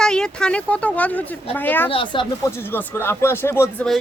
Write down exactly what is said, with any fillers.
একটা ইয়ে থানে কত গজ হচ্ছে ভাইয়া? আছে আপনি পঁচিশ গজ করে। আপু এসেই বলতেছে ভাই